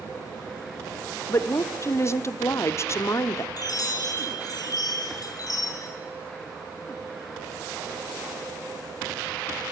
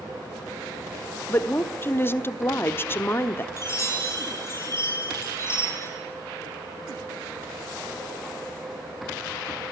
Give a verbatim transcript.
But Wolfton isn't obliged to mind that.